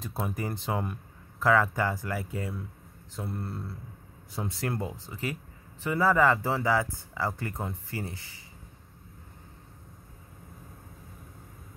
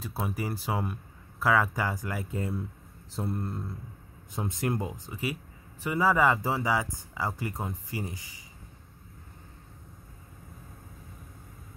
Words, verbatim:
to contain some characters like um some some symbols. Okay, so now that I've done that, I'll click on finish.